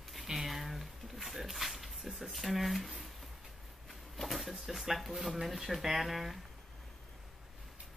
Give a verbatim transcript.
And what is this? Is this a center? This is just like a little miniature banner.